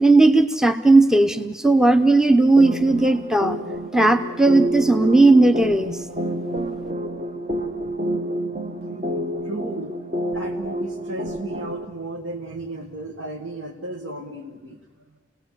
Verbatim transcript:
when they get stuck in stations. So, what will you do if you get uh, trapped with the zombie in the terrace? True, that movie stressed me out more than any other any other zombie movie.